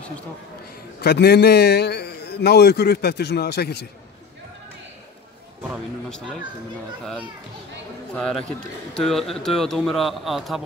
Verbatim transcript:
Hvernig náðu ykkur upp eftir svona svekkelsi? Bara vinna næsta leik. Það er, það er ekkit dauðadómur að tapa